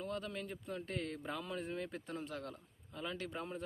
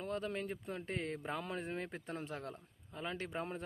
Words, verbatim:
అనువాదం ఏం చెప్తుందంటే బ్రాహ్మణిజమే పెత్తనం సాగాల. అలాంటి బ్రాహ్మణిజం